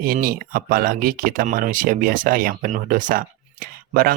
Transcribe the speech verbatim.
ini, apalagi kita manusia biasa yang penuh dosa. Barang